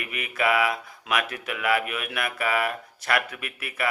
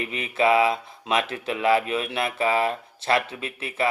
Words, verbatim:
का मातृत्व लाभ योजना का छात्रवृत्ति का